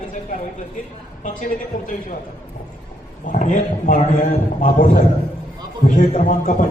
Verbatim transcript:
पक्षनेते पुढचा विषय होता माननीय माननीय महापौर साहेब विषय क्रमांक